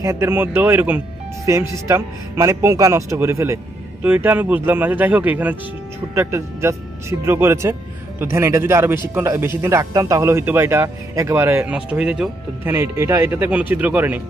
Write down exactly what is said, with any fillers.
ক্ষেতের মধ্যেও এরকম সেম সিস্টেম, মানে পোকা নষ্ট করে ফেলে। তো এটা আমি বুঝলাম না। যাই হোক, এখানে ছোট্ট একটা জাস্ট ছিদ্র করেছে। তো ধ্যান এটা যদি আরও বেশিক্ষণ বেশি দিন রাখতাম তাহলে হয়তো বা এটা একেবারে নষ্ট হয়ে যেত। তো ধ্যান এটা এটাতে কোনো ছিদ্র করেনি।